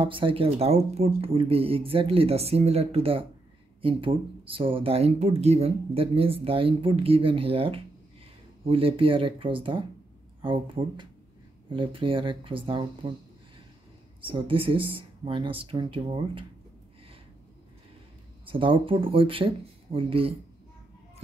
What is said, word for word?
half cycle, the output will be exactly the similar to the input. So the input given, that means the input given here will appear across the output, will appear across the output. So this is minus twenty volt. So the output wave shape will be